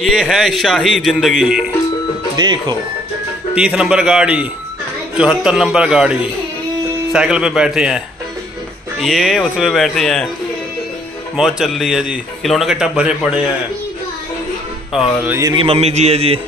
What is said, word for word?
ये है शाही जिंदगी। देखो तीस नंबर गाड़ी, चौहत्तर नंबर गाड़ी, साइकिल पे बैठे हैं, ये उस पे बैठे हैं, मौज चल रही है जी। खिलौने के टब भरे पड़े हैं और ये इनकी मम्मी जी है जी।